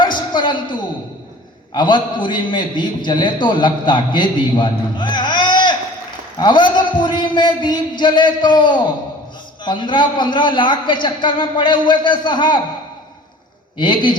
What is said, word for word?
परंतु अवधपुरी में दीप जले तो लगता के दीवाली। अवधपुरी में दीप जले तो पंद्रह पंद्रह लाख के चक्कर में पड़े हुए थे साहब। एक ही